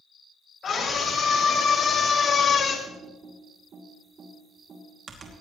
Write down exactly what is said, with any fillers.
(no speech)